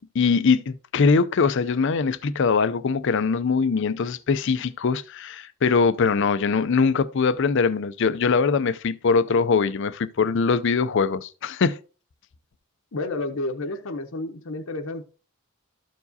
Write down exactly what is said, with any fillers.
Y, y creo que, o sea, ellos me habían explicado algo como que eran unos movimientos específicos, pero, pero no, yo no, nunca pude aprender menos. Yo, yo la verdad me fui por otro hobby, yo me fui por los videojuegos. Bueno, los videojuegos también son, son interesantes.